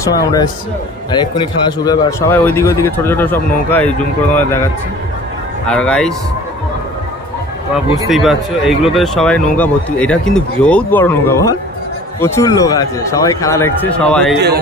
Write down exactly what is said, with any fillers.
সময় আমরা এসেছি আর এক্ষুনি খেলা শুরু হবে আর সবাই ওইদিকে ওইদিকে ছোটো ছোটো সব নৌকা এই জুম করে তোমাদের দেখাচ্ছে। আর গাইস তোমরা বুঝতেই পারছো এইগুলোতে সবাই নৌকা ভর্তি, এটা কিন্তু বহুত বড় নৌকা বল, প্রচুর লোক আছে, সবাই খেলা দেখছে সবাই।